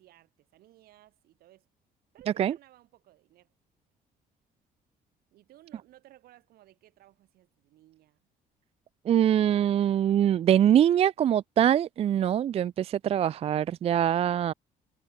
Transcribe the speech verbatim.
hacía artesanías y todo eso. Pero okay. ganaba un poco de dinero. ¿Y tú no, no te recuerdas como de qué trabajo hacías de niña? Mm, de niña como tal, no. Yo empecé a trabajar ya